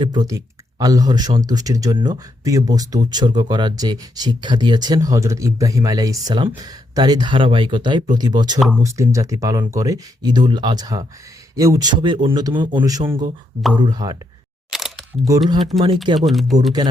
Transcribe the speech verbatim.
প্রতীক। আল্লাহর সন্তুষ্টির জন্য প্রিয় বস্তু উৎসর্গ করার যে শিক্ষা দিয়েছেন হযরত ইব্রাহিম আলাইহিস সালাম, তারই ধারাবাহিকতায় প্রতি বছর মুসলিম জাতি পালন করে ঈদুল আজহা। এ উৎসবের অন্যতম অনুষঙ্গ গরুর হাট। গরুর হাট মানে কেবল গরু কেনা